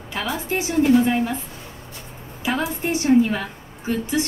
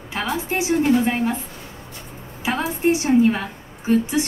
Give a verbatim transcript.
タワーステーションでございます。タワーステーションにはグッズ